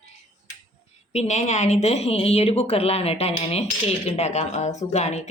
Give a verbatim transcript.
പിന്നെ ഞാനിത് ഈ ഒരു കുക്കറിലാണ് കേട്ടോ ഞാൻ കേക്ക് ഉണ്ടാക്കാം. സുഖമാണ് ഈ